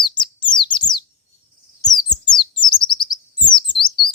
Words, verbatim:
(no speech)